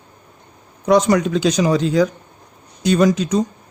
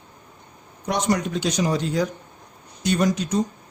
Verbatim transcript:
cross multiplication हो रही है टी वन टी टू